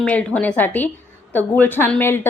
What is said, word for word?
Melt होण्यासाठी. तर गूळ छान मेल्ट